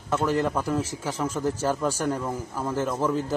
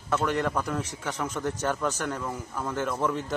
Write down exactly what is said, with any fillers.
বাঁকুড়া জেলা প্রাথমিক শিক্ষা সংসদের চেয়ারপারসন এবং আমাদের অপর বিদ্যা